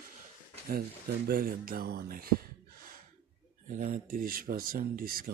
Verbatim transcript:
বেগের দাম অনেক, এখানে তিরিশ পার্সেন্ট ডিসকাউন্ট।